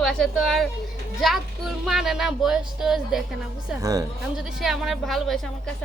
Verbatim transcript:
ভালোবাসা তো আর জাত কুল মানে না, বয়স টয়স দেখে না, বুঝছো? আমি যদি সে আমার ভালোবাসে আমার কাছে